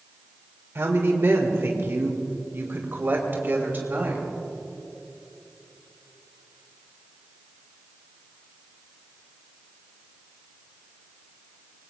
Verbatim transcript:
How many men think you you could collect together tonight?